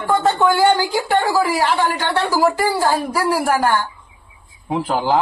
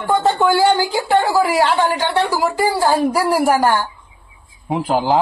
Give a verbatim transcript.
কথা কইলে আমি কিপটানো করি আধা লিটার তেল তোমার তিন তিন দিন জানা শুনছ